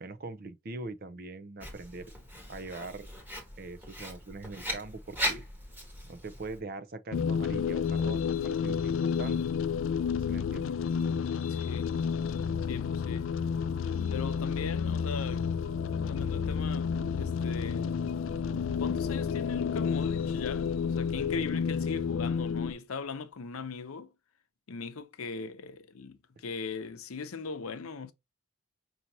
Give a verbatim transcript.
menos conflictivo y también aprender a llevar eh, sus emociones en el campo, porque no te puedes dejar sacar una amarilla o una roja por un partido importante. ¿Sí me entiendes? Sí, sí, pues sí. Pero también, o sea, cambiando el tema, este, ¿cuántos años tiene Luka Modric ya? O sea, qué increíble que él sigue jugando, ¿no? Y estaba hablando con un amigo y me dijo que, que sigue siendo bueno.